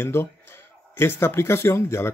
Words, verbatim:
Esta aplicación ya la